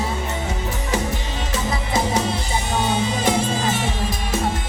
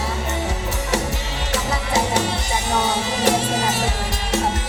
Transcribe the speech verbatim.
กำลังใจจากจากน้องเพื่อนสนับสนุน